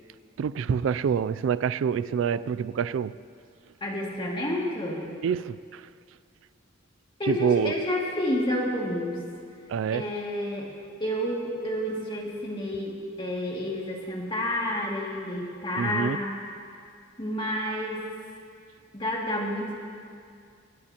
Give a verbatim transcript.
Truques pro cachorro. Ensinar cachorro, ensinar truque pro cachorro. Isso. Eu já, eu Tipo, já fiz alguns. ah, é? É, eu, eu já ensinei, é, eles a sentarem, Uhum. deitar, mas dá, dá muito.